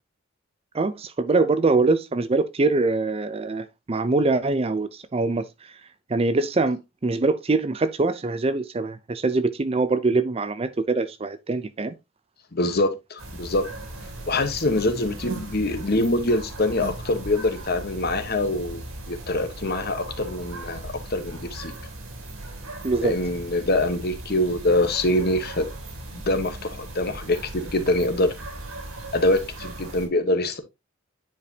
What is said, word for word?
آه، بس خُد بالك برضه هو لسه مش بقى له كتير آه، معمول يعني أو س أو مس يعني لسه مش بقى له كتير ما خدش وقت شبه جاب شبه ChatGPT إن هو برضه يلِم معلومات وكده شبه التاني فاهم؟ بالظبط بالظبط. وحاسس ان جات جي بي تي بي ليه موديلز تانية اكتر بيقدر يتعامل معاها ويتراكت معاها اكتر من اكتر من ديب سيك، بالضبط. لان ده امريكي وده صيني، فده مفتوح قدامه حاجات كتير جدا يقدر، ادوات كتير جدا بيقدر يست